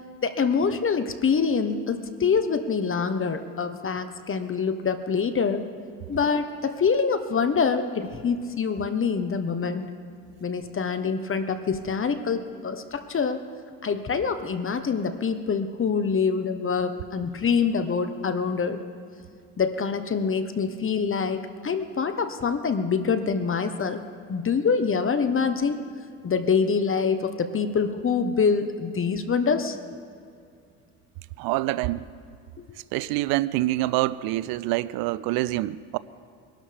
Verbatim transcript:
The emotional experience uh, stays with me longer. Uh, facts can be looked up later, but the feeling of wonder it hits you only in the moment. When I stand in front of historical uh, structure, I try to imagine the people who lived, worked, and dreamed about around it. That connection makes me feel like I'm part of something bigger than myself. Do you ever imagine the daily life of the people who build these wonders? all the time, especially when thinking about places like uh, Colosseum